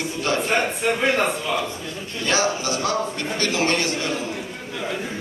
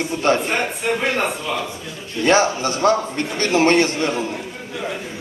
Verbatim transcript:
Це, це ви назвали? Я назвав відповідно моє звернення.